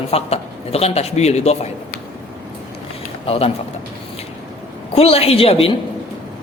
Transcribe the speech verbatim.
fakta. Itu kan tasbihul idhofah itu. Lautan fakta. Kullu hijabin